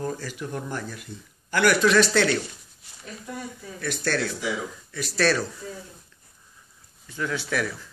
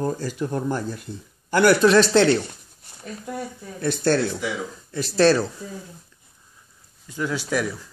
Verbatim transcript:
Esto es Formaya, sí. Ah, no, esto es estéreo. Esto es estéreo. Estéreo. Estéreo. Estéreo. Esto es estéreo.